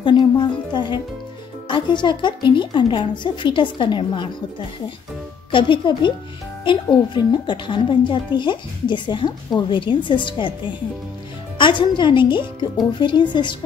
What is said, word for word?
का निर्माण होता है। आगे जाकर इन्हीं अंडाणु से फीटस का निर्माण होता है। कभी कभी इन ओवरी में गठान बन जाती है जिसे हम ओवेरियन सिस्ट कहते हैं। आज हम जानेंगे कि ओवेरियन सिस्ट